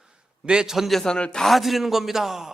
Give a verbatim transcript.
내 전 재산을 다 드리는 겁니다.